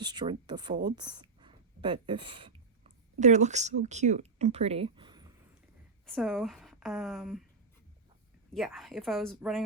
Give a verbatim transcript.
destroyed the folds, but if they look so cute and pretty. So um yeah, if I was running